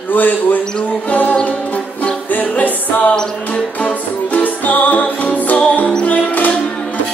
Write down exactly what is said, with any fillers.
Luego en lugar de rezarle por su descanso